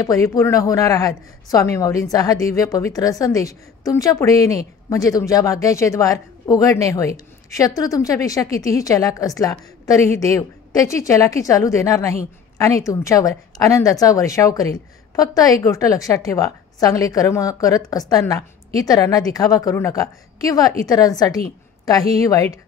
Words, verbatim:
परिपूर्ण होणार आहात। स्वामी माऊलींचा हा दिव्य पवित्र संदेश तुमच्या पुढे येणे म्हणजे तुमच्या भाग्याचे द्वार उघडणे होय। शत्रू तुमच्यापेक्षा कितीही चलाक असला तरीही देव त्याची चलाकी चालू देणार नाही आणि तुमच्यावर आनंदाचा वर्षाव करेल। फक्त एक गोष्ट लक्षात ठेवा, चांगले कर्म करत असताना इतरांना दिखावा करू नका किंवा इतरांसाठी काहीही वाईट